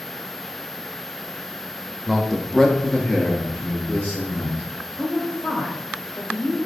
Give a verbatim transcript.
Not the breadth of a hair between this and that.